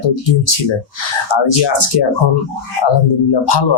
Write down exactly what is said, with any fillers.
team ছিলেন, আর যে আজকে এখন আলহামদুলিল্লাহ ভালো